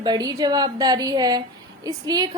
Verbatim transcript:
बड़ी जवाबदारी है, इसलिए